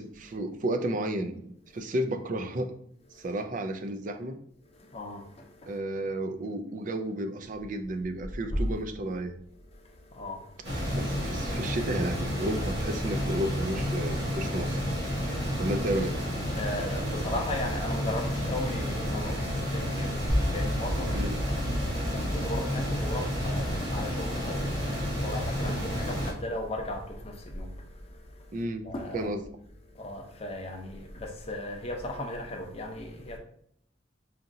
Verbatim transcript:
في في وقت معين في الصيف بكرهها الصراحة علشان الزحمة. اه آه و- وجو بيبقى صعب جدا، بيبقى فيه رطوبة مش طبيعية. اه بس في الشتاء لا، في أوروبا تحس إنك في أوروبا مش في مش في مصر. ولا أنت إيه رأيك؟ آه، بصراحة يعني أنا ما جربتش أوي الموضوع في الصيف، لأن معظم اللي كنت بروح هناك بروح آه، على شغل أو بروح مثلا في حاجة محددة وبرجع على طول في نفس اليوم. امم فاهم ف- قصدي. اه فيعني بس آه، هي بصراحة مدينة حلوة، يعني هي